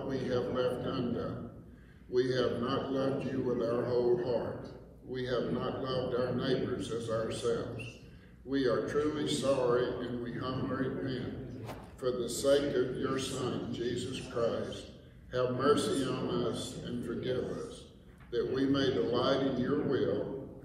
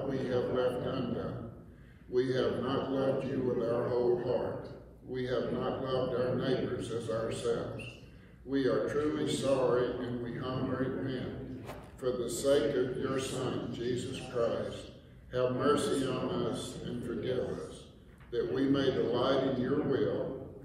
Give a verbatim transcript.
we have left undone. We have not loved you with our whole heart. We have not loved our neighbors as ourselves. We are truly sorry, and we humbly repent. For the sake of your Son, Jesus Christ, have mercy on us and forgive us, that we may delight in your will